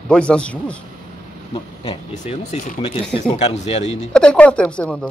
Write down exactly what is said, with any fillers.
Dois anos de uso? É, esse aí eu não sei como é que vocês colocaram zero aí, né? Até quanto tempo você mandou?